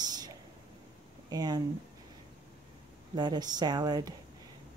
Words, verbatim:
and lettuce salad